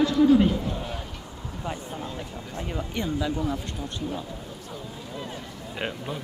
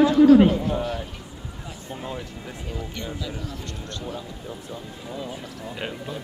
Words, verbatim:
Varsågod och vis. Det var enda gången jag förstått så bra.